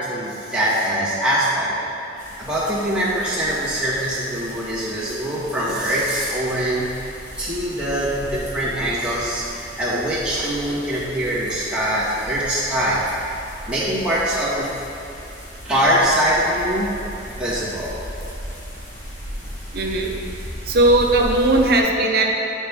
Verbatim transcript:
that as asphalt. About fifty-nine percent of the surface of the moon is visible from Earth owing to the different angles at which the moon can appear in the sky, Earth's sky, making parts of the far side of the moon visible. Mm-hmm. So the moon has been at